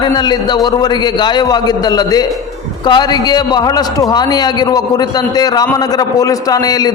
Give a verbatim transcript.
ಕಾರಿನಲ್ಲಿದ್ದ ಓರ್ವರಿಗೆ ಗಾಯವಾಗಿದ್ದಲ್ಲದೆ ಕಾರಿಗೆ ಬಹಳಷ್ಟು ಹಾನಿಯಾಗಿರುವ ಕುರಿತಂತೆ ರಾಮನಗರ ಪೊಲೀಸ್ ಠಾಣೆಯಲ್ಲಿ